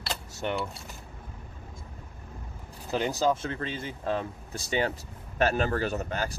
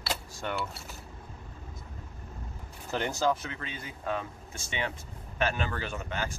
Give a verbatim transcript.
So, so to install should be pretty easy. Um, the stamped patent number goes on the back.